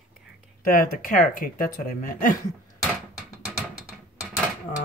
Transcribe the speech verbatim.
The, the carrot cake, that's what I meant.